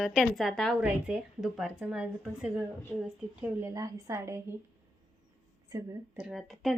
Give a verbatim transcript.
त्यांचं आता आवरायचं आहे. दुपारचं माझं पण सगळं व्यवस्थित ठेवलेलं आहे, साड्याही सगळं. तर आता